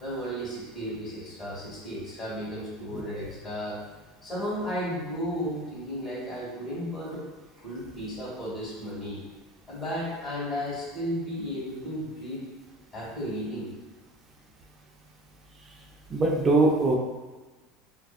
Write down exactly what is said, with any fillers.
only sixty rupees extra, sixty extra becomes two hundred extra. Somehow I go thinking like I couldn't buy a full pizza for this money, but and I still be able to breathe after eating. But though